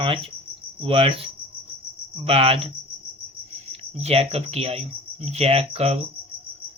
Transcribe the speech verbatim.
पाँच वर्ष बाद जैकब की आयु जैकब